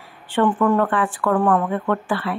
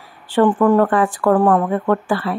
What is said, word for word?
সম্পূর্ণ কাজকর্ম আমাকে করতে হয়।